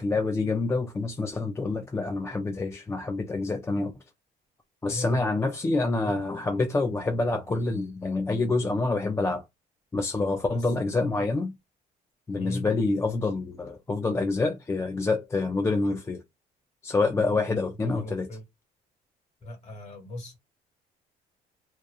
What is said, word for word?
اللعبة دي جامدة، وفي ناس مثلا تقول لك لا أنا ما حبيتهاش، أنا حبيت أجزاء تانية أكتر. بس أنا عن نفسي أنا حبيتها، وبحب ألعب كل ال... يعني أي جزء عموما أنا بحب ألعبه. بس لو أفضل أجزاء معينة، بالنسبة لي أفضل أفضل أجزاء هي أجزاء مودرن وورفير، سواء بقى واحد أو اتنين أو تلاتة. اوكي. لا، آه، بص.